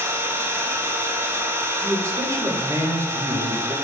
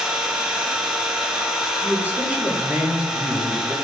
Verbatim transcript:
The extension of man's view is what